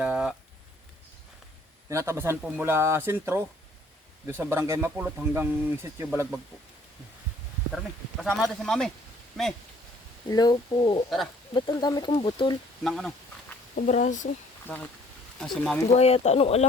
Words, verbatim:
Uh, tinatabasan po mula sentro doon sa Barangay Mapulot hanggang Sitio Balagbag po. Tara, Mi. Kasama natin si Mami. Mi. Hello po. Tara. Ba't ang dami kong butol? Nang ano? Sa braso. Bakit? Ah, si Mami po. Guwaya ta, anong alam?